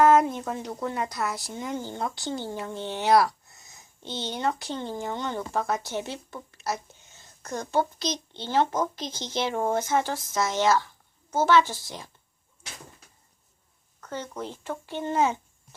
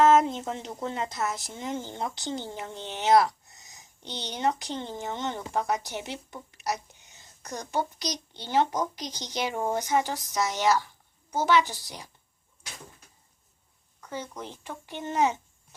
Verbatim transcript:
이건 누구나 다 아시는 이너킹 인형이에요. 이 이너킹 인형은 오빠가 제비 뽑, 아, 그 뽑기, 인형 뽑기 기계로 사줬어요. 뽑아줬어요. 그리고 이 토끼는